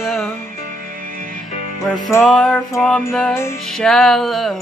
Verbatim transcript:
We're far from the shallow.